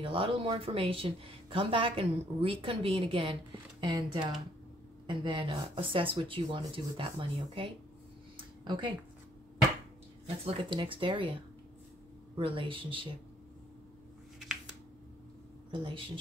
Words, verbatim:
a lot of more information. Come back and reconvene again, and uh, and then uh, assess what you want to do with that money, okay? Okay. Let's look at the next area. Relationship. Relationship.